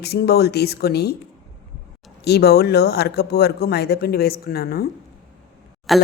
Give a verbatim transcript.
Mixing bowl తీసుకొని ఈ బౌల్లో అరకప్పు వరకు మైదాపిండి వేసుకున్నాను.